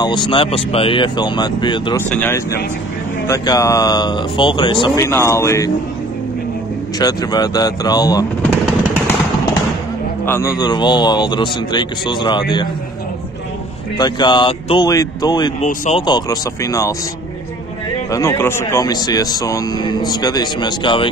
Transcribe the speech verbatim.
Snepas spēja iefilmēt, bija drusciņa aizņemts. Tā kā folkreisa finālī četri V D tralla. A, nu tur Volvo vēl drusciņa trikus uzrādīja. Tā kā tūlīt, tūlīt būs autokrosa fināls. Nu, krosa komisijas un skatīsimies, kā veiks.